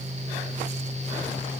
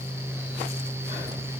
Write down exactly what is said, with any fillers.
(no speech)